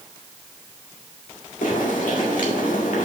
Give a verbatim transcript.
(no speech)